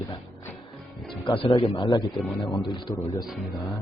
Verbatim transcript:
지금 가스락이 말랐기 때문에 온도 일 도를 올렸습니다.